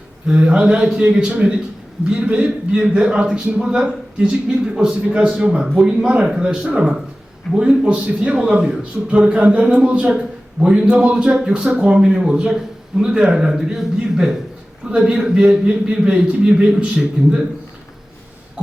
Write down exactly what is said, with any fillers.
E, hala ikiye geçemedik. bir ve bir de artık şimdi burada gecikmeli bir ossifikasyon var. Boyun var arkadaşlar ama boyun ossifiye olamıyor. Subtorakanderde mi olacak, boyunda mı olacak yoksa kombine mi olacak? Bunu değerlendiriyor bir B. Bu da bir B bir, bir B iki, bir B üç şeklinde.